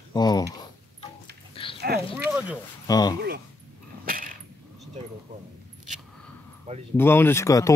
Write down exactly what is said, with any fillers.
어. 어, 올라가죠? 어. 몰라. 진짜 이럴 거야. 누가 먼저 칠 거야?